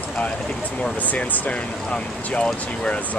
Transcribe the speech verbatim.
Uh, I think it's more of a sandstone um, geology, whereas